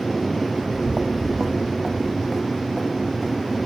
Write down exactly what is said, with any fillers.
(no speech)